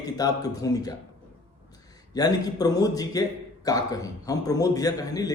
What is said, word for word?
किताब की भूमिका, यानी कि प्रमोद जी के का कहीं, हम प्रमोद भैया कहानी